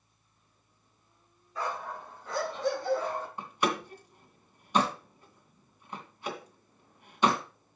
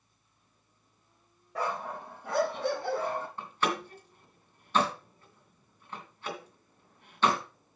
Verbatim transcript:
(no speech)